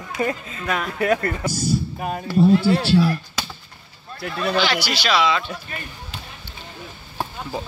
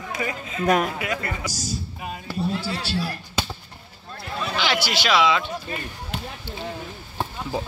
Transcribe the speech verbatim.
बहुत अच्छा अच्छी शॉट